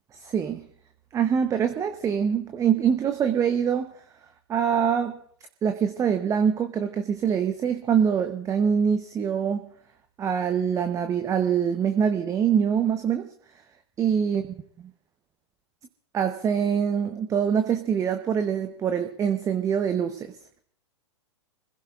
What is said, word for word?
Sí, ajá, pero snacks sí, in incluso yo he ido a la fiesta de blanco, creo que así se le dice, es cuando dan inicio a la navi al mes navideño, más o menos, y hacen toda una festividad por el por el encendido de luces.